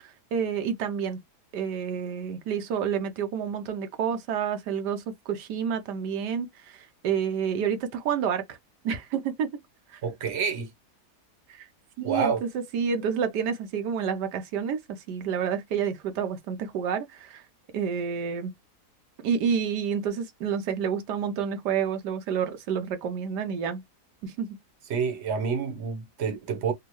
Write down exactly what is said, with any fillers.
eh, y también eh, le hizo, le metió como un montón de cosas, el Ghost of Tsushima también, eh, y ahorita está jugando Ark. Ok, Sí, wow. entonces sí, entonces la tienes así como en las vacaciones, así la verdad es que ella disfruta bastante jugar. eh, y, y, y entonces, no sé, le gusta un montón de juegos, luego se, lo- se los recomiendan y ya. Sí, a mí mm, te, te puedo